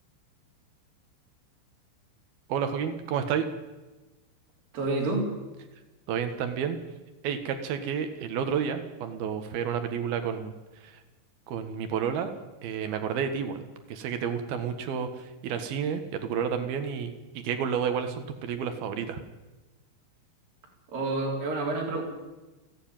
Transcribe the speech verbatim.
Hola Joaquín, ¿cómo estáis? ¿Todo bien y tú? ¿Todo bien también? Hey, cacha que el otro día, cuando fui a ver una película con, con mi polola, eh, me acordé de ti, weón, porque sé que te gusta mucho ir al cine y a tu polola también, y, y quedé con la duda de cuáles son tus películas favoritas. Oh, es una buena pregunta.